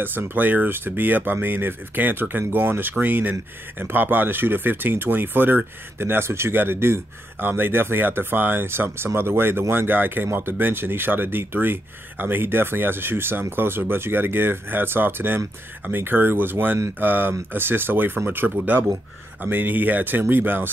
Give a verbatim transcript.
some players to be up. I mean, if, if Kanter can go on the screen and, and pop out and shoot a fifteen, twenty footer, then that's what you got to do. Um, they definitely have to find some, some other way. The one guy came off the bench and he shot a deep three. I mean, he definitely has to shoot something closer, but you got to give hats off to them. I mean, Curry was one um, assist away from a triple-double. I mean, he had ten rebounds.